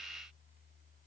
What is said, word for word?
(no speech)